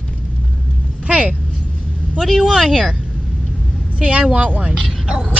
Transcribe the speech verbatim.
Hey, what do you want here? See, I want one.